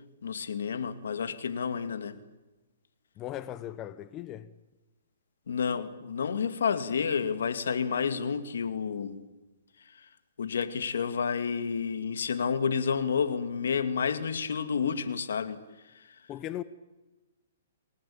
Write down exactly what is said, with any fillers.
no cinema, mas eu acho que não ainda, né? Vão refazer o Karate Kid? É? Não, não refazer, vai sair mais um que o, o Jack Chan vai ensinar um gurizão novo, me- mais no estilo do último, sabe? Porque no